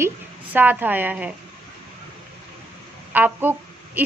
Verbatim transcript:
साथ आया है। आपको